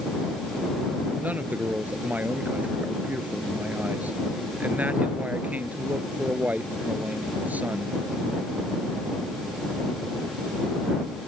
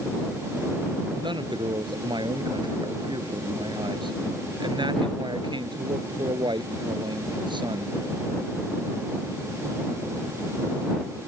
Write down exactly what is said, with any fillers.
None of the girls of my own country are beautiful to my eyes, and that is why I came to look for a wife in a land of the sun.